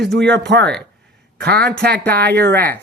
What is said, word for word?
do your part. Contact the I R S.